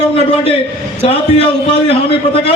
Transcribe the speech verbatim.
ఉన్నటువంటి జాతీయ ఉపాధి హామీ పథకం